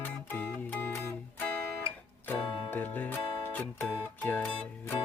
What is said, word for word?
ปีตั้งแต่เล็กจนเติบใหญ่